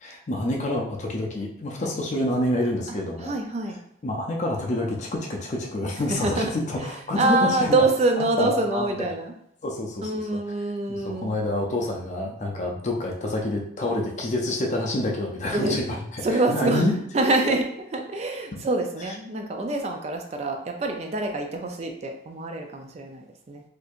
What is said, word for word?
ま、姉からは、ま、時々、ま、ふたつ年上の姉がいるんですけれどあ、はいも、はい。ま、姉から時々チクチクチクチク、そう、ずっと子供たちああ、どうすんのどうすんのみたいな。そうそうそううそうそう。そう、このーん。間お父さんがなんかどっか行った先で倒れて気絶してたらしいんだけどみたいなこと言われて、それはすごい。何って。はい。そうですね。なんかお姉様からしたら、やっぱりね、誰かいて欲しいって思われるかもしれないですね。